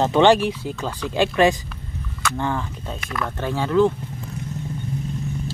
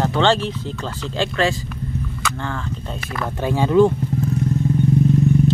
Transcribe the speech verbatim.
Satu lagi si Classic Express. Nah, kita isi baterainya dulu.